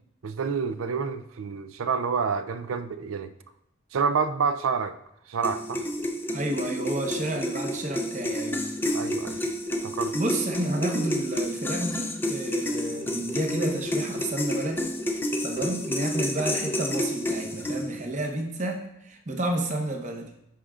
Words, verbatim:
مش ده اللي تقريبا في الشارع اللي هو جنب جنب يعني، شارع بعد بعد شعرك شارعك صح؟ ايوه ايوه، هو الشارع اللي بعد الشارع بتاعي، ايوه. ايوه ايوه افتكرت. بص احنا هناخد الفراخ، آه، نديها كده تشويحه في سمنه بلدي. تمام، نعمل بقى الحته المصري بتاعتنا، فاهم، نخليها بيتزا بطعم السمنه البلدي.